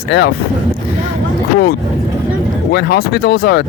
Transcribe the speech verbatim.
F. Quote, when hospitals are